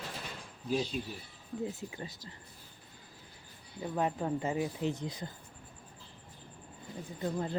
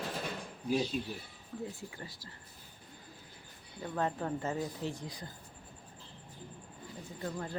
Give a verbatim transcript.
જય શ્રી કૃષ્ણ. જય શ્રી કૃષ્ણ. બાર તો અંધારે થઈ જશે પછી તમારે